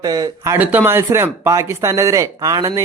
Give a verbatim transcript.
അടുത്ത മത്സരം പാകിസ്ഥാനെതിരെ ആണെന്ന്